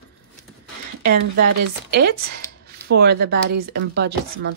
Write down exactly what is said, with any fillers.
And that is it for the Baddies and Budgets month